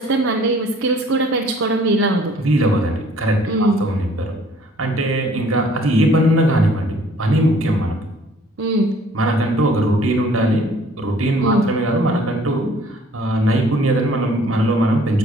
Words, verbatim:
వస్తే మళ్ళీ స్కిల్స్ కూడా పెంచుకోవడం వీలవ్వదు. వీలవ్వదండి. కరెక్ట్. హ్మ్. వాస్తవం చెప్పారు. అంటే ఇంకా అది ఏ పనున్నా గానివ్వండి, పని ముఖ్యం మనకి. హ్మ్. మనకంటూ ఒక రొటీన్ ఉండాలి. రొటీన్ హ్మ్. మాత్రమే కాదు మనకంటూ ఆహ్, నైపుణ్యతను మనం మనలో మనం పెంచు